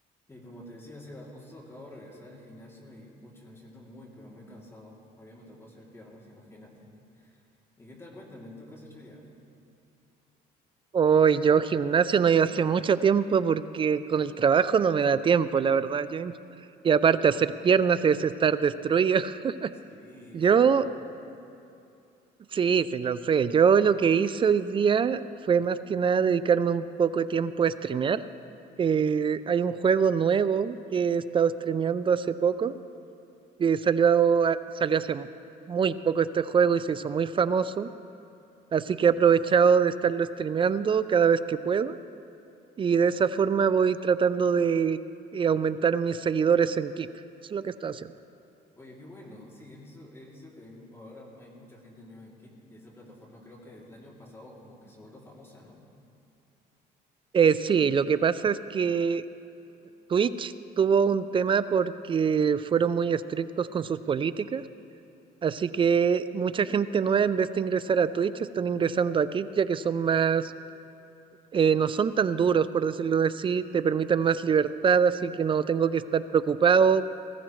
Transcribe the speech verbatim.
Y como te decía, Seba, justo acabo de regresar del gimnasio y pucha, me siento muy, pero muy cansado. Hoy día me tocó hacer piernas, imagínate. ¿Y qué tal? Cuéntame, ¿tú qué has hecho hoy día? Hoy yo gimnasio no iba hace mucho tiempo porque con el trabajo no me da tiempo, la verdad. Yo, y aparte hacer piernas es estar destruido. Sí, sí. Yo, sí, sí, lo sé. Yo lo que hice hoy día fue más que nada dedicarme un poco de tiempo a streamear. Eh, hay un juego nuevo que he estado streameando hace poco, que salió, a- salió hace muy poco este juego y se hizo muy famoso. Así que he aprovechado de estarlo streameando cada vez que puedo. Y de esa forma voy tratando de eh, aumentar mis seguidores en Kick. Eso es lo que está haciendo. Oye, qué bueno. Sí, he visto, he visto que hay- ahora hay mucha gente nueva en Kick y esa plataforma creo que desde el año pasado como que se volvió famosa, ¿no? Eh, sí, lo que pasa es que Twitch tuvo un tema porque fueron muy estrictos con sus políticas. Así que mucha gente nueva en vez de ingresar a Twitch están ingresando a Kick ya que son más, eh, no son tan duros, por decirlo así, te permiten más libertad, así que no tengo que estar preocupado